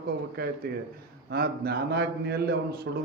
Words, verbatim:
ಮಾಡ್ಕೋಬೇಕಾಯ್ತು. ಆ ಜ್ಞಾನಾಗ್ನಿಯಲ್ಲಿ ಅವನು ಸುಡು